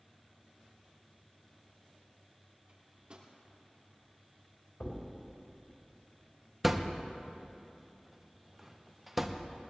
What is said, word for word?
(no speech)